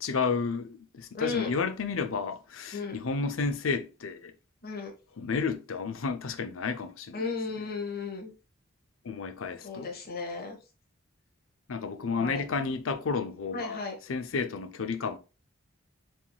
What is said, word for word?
違うですね。確かに言われてみれば、うん、日本の先生って褒めるってあんま確かにないかもしれないですね、うん、思い返すと。そうですね。なんか僕もアメリカにいた頃の方が、はいはい、先生との距離感